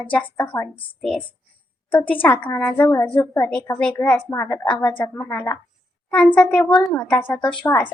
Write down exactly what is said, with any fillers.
जास्त हॉट दिसतेस. तो तिच्या कानाजवळ झुकत एका वेगळ्याच मादक आवाजात म्हणाला. त्यांचं ते बोलणं, त्याचा तो श्वास